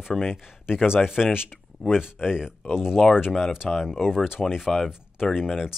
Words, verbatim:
for me because I finished with a, a large amount of time, over twenty-five, thirty minutes.